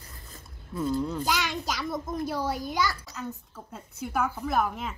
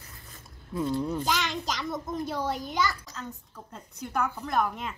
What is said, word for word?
Cha ăn chạm một con dồi vậy đó. Ăn cục thịt siêu to khổng lồ nha.